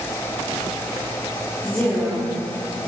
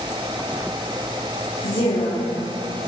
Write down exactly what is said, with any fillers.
Zero.